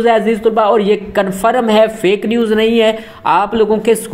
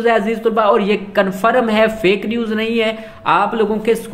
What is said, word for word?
अजीज तुलबा, और ये कंफर्म है, फेक न्यूज नहीं है। आप लोगों के